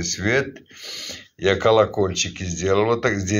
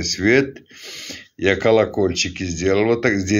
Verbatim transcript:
свет. Я колокольчики сделал. Вот так здесь.